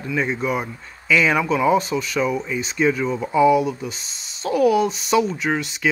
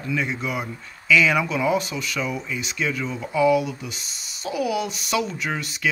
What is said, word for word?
the Naked Garden. And I'm going to also show a schedule of all of the Soil Soldiers schedule.